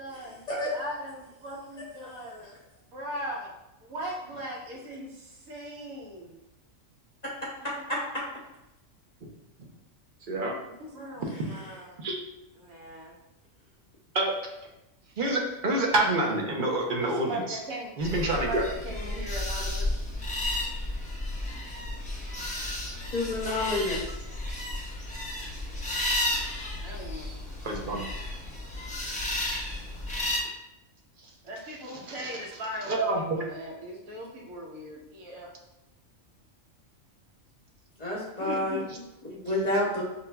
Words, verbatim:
That is fucking good. Bruh, White Black is insane. See that? Uh, who's who's Adnan in the in the audience? He's been trying to go. Who's anonymous? Oh, he's gone. That's people who pay to spy on people, man. These those people are weird. Yeah. That's fine. Without the